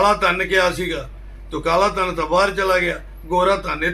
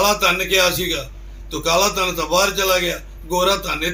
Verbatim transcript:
ਕਾਲਾ ਧਨ ਕਿਹਾ ਸੀਗਾ, ਤੋ ਕਾਲਾ ਧਨ ਤਾਂ ਬਾਹਰ ਚਲਾ ਗਿਆ, ਗੋਰਾ ਧਨ